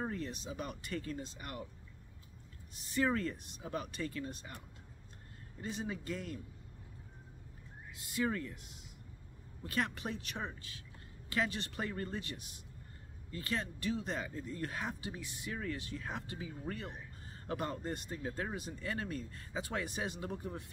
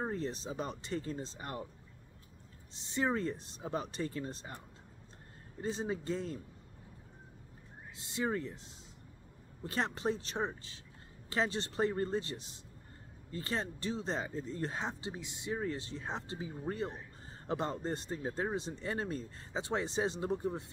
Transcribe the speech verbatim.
serious about taking us out. Serious about taking us out. It isn't a game. Serious. We can't play church. Can't just play religious. You can't do that. It, you have to be serious. You have to be real about this thing, that there is an enemy. That's why it says in the book of Ephesians,